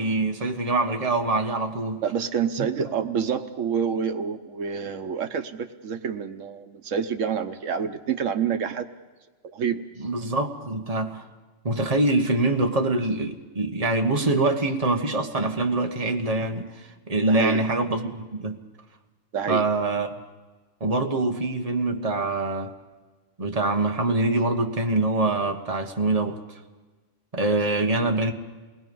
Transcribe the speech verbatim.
صيد في الجامعة الأمريكية أو بعديها على طول؟ لا بس كان صعيدي آه، بالظبط و... و... و... واكل شباك التذاكر من من صعيدي في الجامعه الامريكيه، يعني الاثنين كانوا عاملين نجاحات رهيبه. بالظبط. أنت متخيل الفيلمين بقدر ال... ال- يعني بص دلوقتي أنت ما فيش أصلا أفلام دلوقتي عدلة يعني، ده إلا يعني حقيقي، حاجات بسيطة جدا. ده ف حقيقي. وبرضه في فيلم بتاع بتاع محمد هنيدي برضه التاني اللي هو بتاع اسمه ايه دوت، آه، جانا